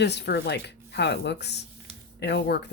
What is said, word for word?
just for like how it looks. It'll work